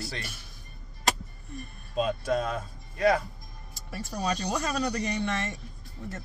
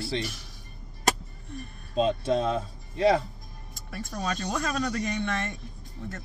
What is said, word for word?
See. But, uh, yeah. Thanks for watching. We'll have another game night. We'll get